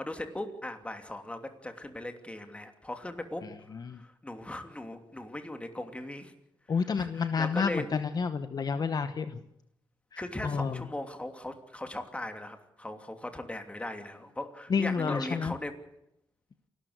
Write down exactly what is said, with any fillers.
พอดูเสร็จปุ๊บอ่ะบ่ายสองเราก็จะขึ้นไปเล่นเกมแล้วพอขึ้นไปปุ๊บหนูหนูหนูไม่อยู่ในกรงที่วิ่งอุ้ยแต่มันมันนานมากเหมือนกันนะเนี่ยระยะเวลาที่คือแค่สองชั่วโมงเขาเขาเขาช็อกตายไปแล้วครับเขาเขาเขาทนแดดไม่ได้อยู่แล้วเพราะอย่างเราเลี้ยงเขาใน